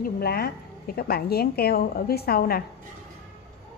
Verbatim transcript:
dùng lá thì các bạn dán keo ở phía sau nè,